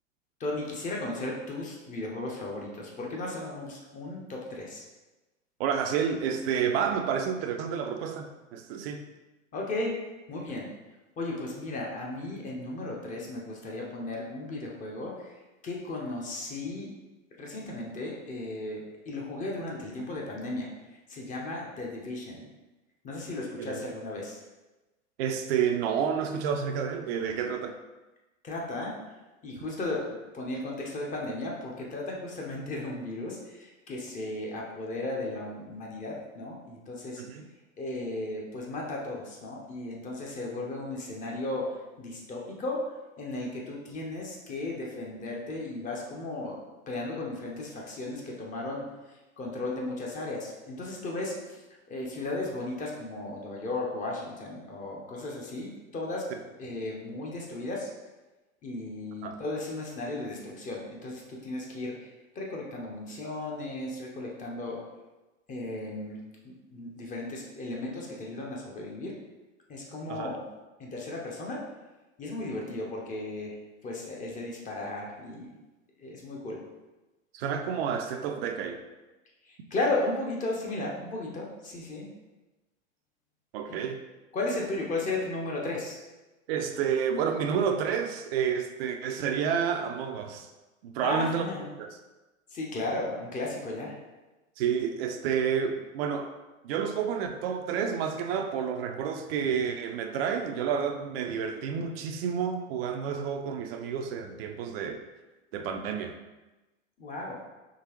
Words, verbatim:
Tony, quisiera conocer tus videojuegos favoritos. ¿Por qué no hacemos un top tres? Hola, Jaciel. Este, va, me parece interesante la propuesta. Este, sí. Ok, muy bien. Oye, pues mira, a mí en número tres me gustaría poner un videojuego que conocí recientemente eh, y lo jugué durante el tiempo de pandemia. Se llama The Division. No sé si lo escuchaste Eh, alguna vez. Este, no, no he escuchado acerca de él. ¿De, de qué trata? Trata, y justo ponía el contexto de pandemia, porque trata justamente de un virus que se apodera de la humanidad, ¿no? Y entonces, Ujú. eh, pues mata a todos, ¿no? Y entonces se vuelve un escenario distópico en el que tú tienes que defenderte y vas como peleando con diferentes facciones que tomaron control de muchas áreas. Entonces tú ves eh, ciudades bonitas como Nueva York, Washington o cosas así, Sí. todas eh, muy destruidas y Ajá. todo es un escenario de destrucción. Entonces tú tienes que ir recolectando municiones, recolectando eh, diferentes elementos que te ayudan a sobrevivir. Es Ajá. como en tercera persona y es muy divertido porque pues es de disparar y es muy cool. Suena como a State of Decay. Claro, un poquito similar, un poquito, sí, sí. Ok. ¿Cuál es el tuyo? ¿Cuál sería tu número tres? Este, bueno, mi número tres, este, sería Among Us. Probablemente lo Ah, conozcas. sí, claro, un clásico ya. Sí, este, bueno, yo los pongo en el top tres más que nada por los recuerdos que me trae. Yo la verdad me divertí muchísimo jugando ese juego con mis amigos en tiempos de, de pandemia. Wow.